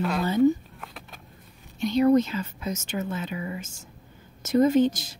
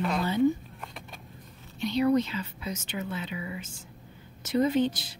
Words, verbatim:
one. And here we have poster letters, two of each